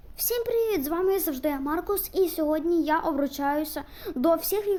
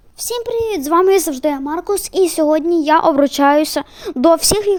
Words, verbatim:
Всім привіт! З вами завжди Маркус, і сьогодні я обручаюся до всіх